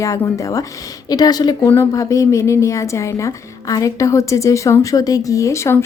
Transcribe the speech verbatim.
আগুন দেওয়া, এটা আসলে কোনোভাবেই মেনে নেওয়া যায় না। আরেকটা হচ্ছে যে সংসদে গিয়ে